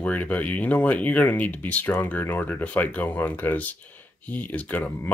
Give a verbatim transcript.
worried about you. You know what? You're going to need to be stronger in order to fight Gohan, because he is going to